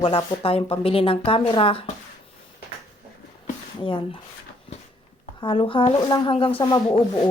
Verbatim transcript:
Wala po tayong pambili ng camera. Ayan. Halo-halo lang hanggang sa mabuo-buo.